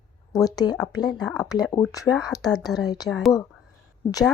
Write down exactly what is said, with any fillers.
व ते आपल्याला आपल्या उजव्या हातात धरायचे आहे व ज्या